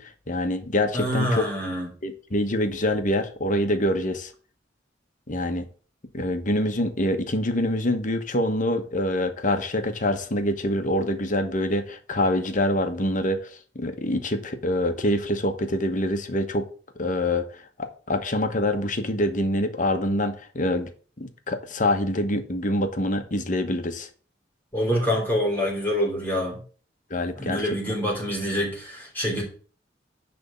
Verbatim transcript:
Yani gerçekten çok Ha. etkileyici ve güzel bir yer. Orayı da göreceğiz. Yani e, günümüzün e, ikinci günümüzün büyük çoğunluğu e, Karşıyaka Çarşısı'nda geçebilir. Orada güzel böyle kahveciler var. Bunları e, içip e, keyifle sohbet edebiliriz ve çok e, a- akşama kadar bu şekilde dinlenip ardından e, ka- sahilde gü- gün batımını izleyebiliriz. Olur kanka, vallahi güzel olur ya. Galip Böyle bir gerçekten. gün batımı izleyecek şekilde